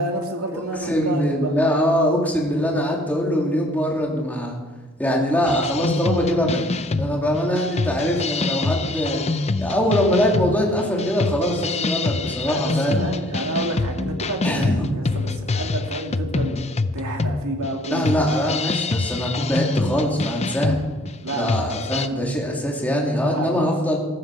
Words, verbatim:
نفس الغلطه اللي انا اقسم غلطتها دي بالله، بقى. اه اقسم بالله انا قعدت اقول له مليون مره انه ما، يعني لا خلاص طالما كده ابعد. انا بامانه انت عارفني انا لو حد اول لما الاقي الموضوع اتقفل كده خلاص ابعد بصراحه، بس فاهم. يعني انا اقول لك حاجه، انت بتبقى بتهزر بس في قلبك فاهم، بتفضل تحرق فيه بقى لا لا وكده. لا ماشي، بس انا هكون بعدت خالص فهنساه. لا لا لا فاهم، ده شيء اساسي يعني، اه انما لا هفضل